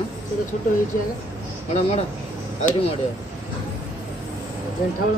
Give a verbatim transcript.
छोटा छोटा हो जाएगा मड़ा मड़ा आउरी मड़े जेंठा